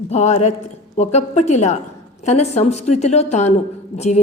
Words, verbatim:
భారత్ ఒకప్పటిలా తన సంస్కృతిలో తాను జీవి